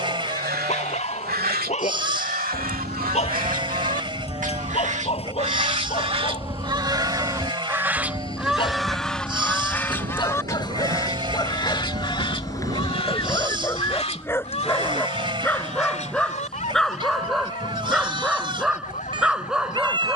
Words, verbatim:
(no speech)